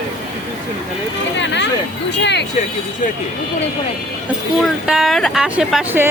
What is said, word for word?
স্কুলটার আশেপাশে